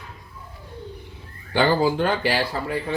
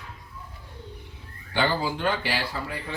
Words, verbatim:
দেখো বন্ধুরা, গ্যাস আমরা এখানে